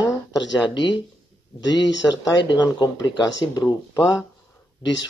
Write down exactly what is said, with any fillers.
terjadi disertai dengan komplikasi berupa disfungsi